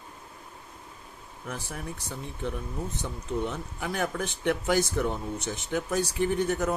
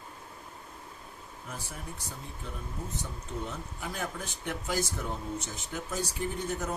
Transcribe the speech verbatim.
રાસાયણિક સમીકરણનું સંતુલન. અને આપણે સ્ટેપ વાઇઝ કરવાનું છે. સ્ટેપ વાઇઝ કેવી રીતે કરવાનું?